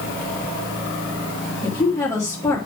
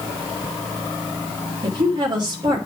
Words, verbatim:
If you have a spark